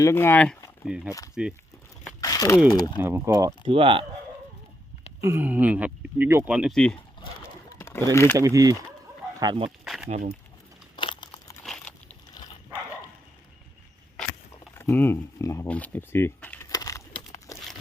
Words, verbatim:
เรื่องง่ายนี่ครับสิเออนะครับก็ถือว่านี่ครับยกก่อนเอฟซีจะได้รู้จักวิธีขาดหมดนะครับผมอืมนะครับผมเอฟซี